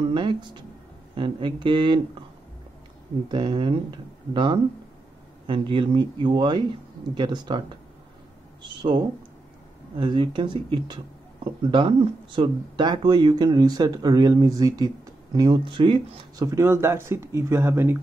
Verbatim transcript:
next, and again then done, and Realme U I, get a start. So as you can see, it done. So that way you can reset a Realme Z T Neo three. So pretty much that's it. If you have any